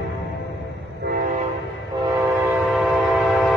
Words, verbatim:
(no speech)